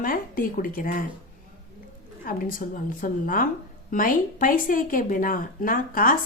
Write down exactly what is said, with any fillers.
मैं டீ குடிக்கிறேன் அப்படின்னு சொல்லுவாங்க சொல்லலாம். மை पैसे के बिना நான் காசு